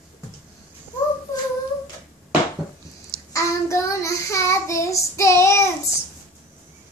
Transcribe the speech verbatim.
I'm gonna have this dance.